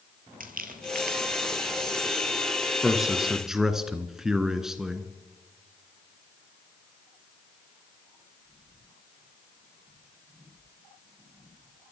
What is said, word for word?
Ursus addressed him furiously.